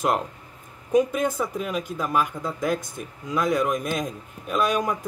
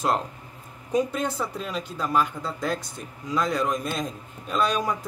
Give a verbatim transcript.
Pessoal, comprei essa treina aqui da marca da Dexter, na Leroy Merlin. Ela é uma